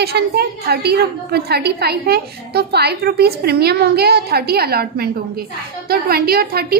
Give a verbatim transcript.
session थे thirty thirty five है तो फाइव रुपीज़ प्रीमियम होंगे और थर्टी अलॉटमेंट होंगे, तो ट्वेंटी और थर्टी